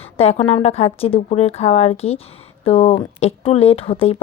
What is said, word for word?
তো এখন আমরা খাচ্ছি দুপুরের খাওয়া আর কি। তো একটু লেট হতেই